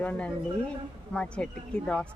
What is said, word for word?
చూడండి మా చెట్టుకి దోస